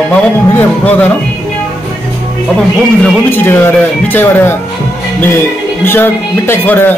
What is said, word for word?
Mama pun ni apa dah no? Apa pun bom ni, bom ni cerita ada, bicara ada, ni bisa, ni teks ada.